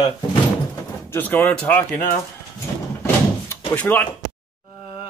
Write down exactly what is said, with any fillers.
Uh, just going out talking now. Wish me luck.